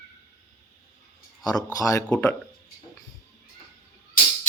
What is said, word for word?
और काय कुटट